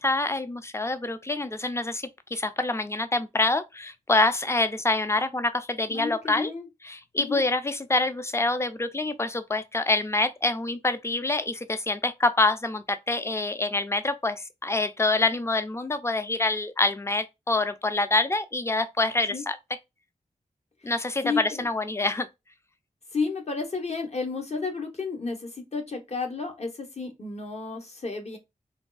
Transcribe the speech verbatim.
está el Museo de Brooklyn, entonces no sé si quizás por la mañana temprano puedas eh, desayunar en una cafetería Ah, qué local bien. y Ujú. pudieras visitar el Museo de Brooklyn y por supuesto el Met es un imperdible y si te sientes capaz de montarte eh, en el metro, pues eh, todo el ánimo del mundo puedes ir al, al Met por, por la tarde y ya después Sí, regresarte. No sé si te sí, parece una buena idea. sí, me parece bien. El Museo de Brooklyn necesito checarlo, ese sí, no sé bien.